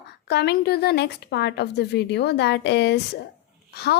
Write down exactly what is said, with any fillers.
Coming to the next part of the video, that is how